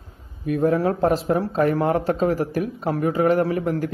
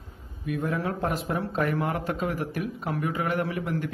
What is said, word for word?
വിവരങ്ങൾ പരസ്പരം കൈമാറത്തക്ക വിധത്തിൽ കമ്പ്യൂട്ടറുകളെ തമ്മിൽ ബന്ധിപ്പിക്കും.